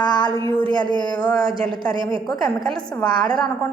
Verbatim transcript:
వాళ్ళు యూరియాలు ఏవో జల్లుతారేమో, ఎక్కువ కెమికల్స్ వాడరు అనుకుంటా.